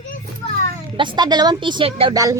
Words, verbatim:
Basta dalawang t-shirt daw dal.